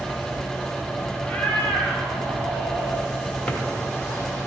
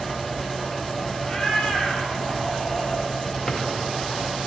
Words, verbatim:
(no speech)